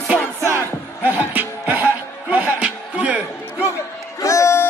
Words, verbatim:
One time. Yeah.